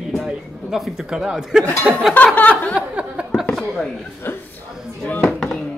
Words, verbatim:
Nothing to cut out.